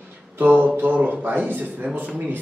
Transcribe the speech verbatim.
Todo, todos los países tenemos un ministerio